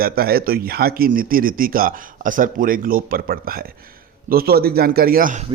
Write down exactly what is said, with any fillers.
जाता है तो यहाँ की नीति रीति का असर पूरे ग्लोब पर पड़ता है। दोस्तों, अधिक जानकारियाँ